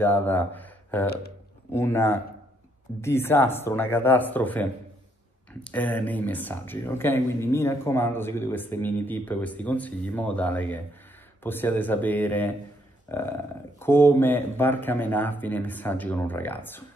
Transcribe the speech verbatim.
eh, un disastro, una catastrofe eh, nei messaggi, ok? Quindi mi raccomando, seguite queste mini tip, questi consigli in modo tale che possiate sapere eh, come barcamenarvi nei messaggi con un ragazzo.